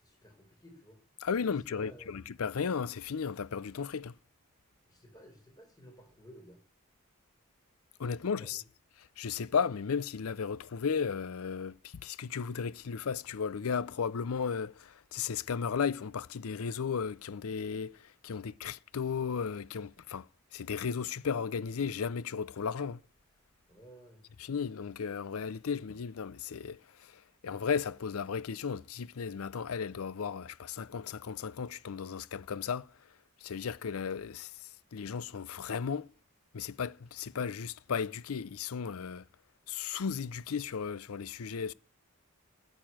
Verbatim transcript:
super compliqué, tu vois. Ah oui, non, mais tu, ré- tu Euh, récupères rien, hein, c'est fini, hein, t'as perdu ton fric, hein. je sais pas, je sais pas s'ils l'ont pas retrouvé, le gars. Honnêtement, je sais, Euh, je sais pas, mais même s'il l'avait retrouvé, euh, puis qu'est-ce que tu voudrais qu'il lui fasse, tu vois? Le gars, probablement, euh, tu sais, ces scammers-là, ils font partie des réseaux euh, qui ont des, qui ont des cryptos, euh, qui ont, enfin, c'est des réseaux super organisés, jamais tu retrouves l'argent, hein. ouais, C'est fini. Donc, euh, en réalité, je me dis, putain, mais c'est. Et en vrai, ça pose la vraie question. On se dit, punaise, mais attends, elle, elle doit avoir, je sais pas, cinquante, cinquante-cinq ans, tu tombes dans un scam comme ça. Ça veut dire que la- les gens sont vraiment, mais c'est pas, c'est pas juste pas éduqués, ils sont euh, sous-éduqués sur, sur les sujets.